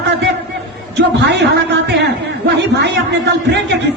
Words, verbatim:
जो भाई हड़काते हैं वही भाई अपने गर्लफ्रेंड के